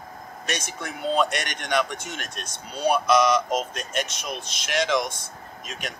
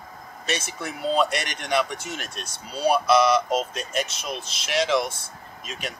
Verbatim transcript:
basically more editing opportunities, more uh, of the actual shadows you can